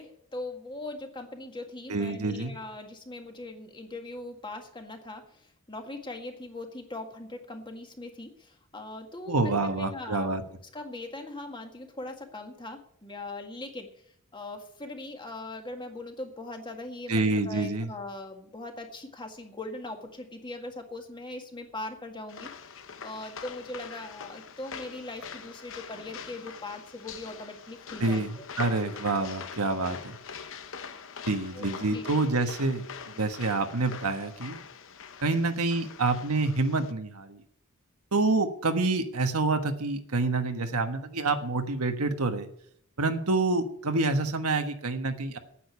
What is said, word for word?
तो वो जो कंपनी जो थी जी, जी, जी। मैंने अ, जिसमें मुझे इंटरव्यू पास करना था, नौकरी चाहिए थी, वो थी टॉप हंड्रेड कंपनीज़ में थी। अ, तो ओह कहीं वाह, न वाह! कहीं क्या अ, बात है। उसका वेतन हाँ, मानती हूँ थोड़ा-सा कम था। अ, लेकिन अ, फिर भी अ, अगर मैं बोलूँ तो बहुत ज़्यादा ही जी, मतलब जी, जी। एक अ, बहुत अच्छी खासी गोल्डन अपॉर्च्युनिटी थी। अगर सपोज़ मैं इसमें पार कर जाऊँगी अ, तो मुझे लगा अ, तो मेरी लाइफ़ की दूसरे जो करियर के जो पार्ट्स हैं, वो भी ऑटोमैटिकली खुल जी। जाएँगे। अरे वाह, वाह! क्या बात है। जी, तो जी, जी। जी। तो जैसे जैसे आपने बताया कि कहीं न कहीं आपने हिम्मत नहीं हारी। तो कभी ऐसा हुआ था कि कहीं न कहीं जैसे आपने कहा कि आप मोटिवेटेड तो रहे, परंतु कभी ऐसा समय आया कि कहीं न कहीं